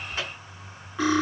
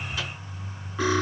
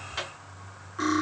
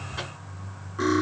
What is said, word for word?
(no speech)